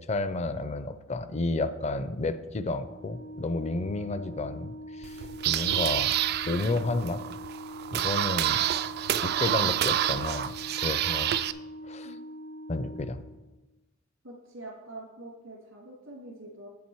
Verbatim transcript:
대체할 만한 라면은 없다. 이 약간 맵지도 않고 너무 밍밍하지도 않은 뭔가 오묘한 맛? 이거는 육개장밖에 없잖아. 그래서 난 육개장. 그렇지, 약간 그렇게 자극적이지도